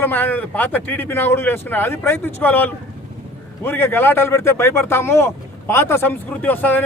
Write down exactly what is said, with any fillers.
పాత టీడీపీ నాగుడు వేసుకున్నారు. అది ప్రయత్నించుకోవాలి వాళ్ళు. ఊరికే గలాటాలు పెడితే భయపడతాము, పాత సంస్కృతి వస్తుందని